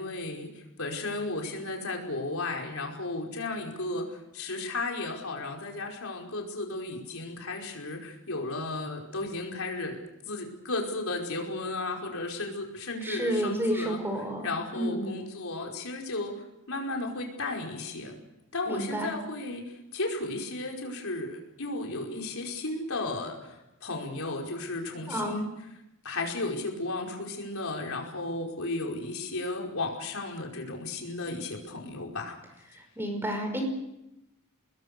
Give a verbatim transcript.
因为本身我现在在国外，然后这样一个时差也好，然后再加上各自都已经开始有了，都已经开始自各自的结婚啊，或者甚至甚至生子，然后工作，嗯、其实就慢慢的会淡一些。但我现在会接触一些，就是又有一些新的朋友，就是重新。哦还是有一些不忘初心的，然后会有一些网上的这种新的一些朋友吧。明白。诶